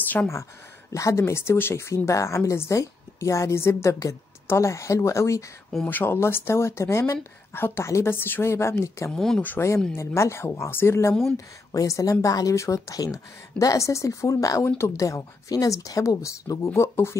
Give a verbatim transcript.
شمعة لحد ما يستوي. شايفين بقى عامل ازاي؟ يعني زبدة بجد، طالع حلو قوي وما شاء الله استوى تماما. احط عليه بس شويه بقى من الكمون وشويه من الملح وعصير ليمون، ويا سلام بقى عليه بشويه طحينه. ده اساس الفول بقى وانتوا ابدعوا. في ناس بتحبه بالسجق وفي